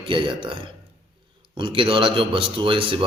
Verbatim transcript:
किया जाता है। उनके द्वारा जो वस्तु व सेवा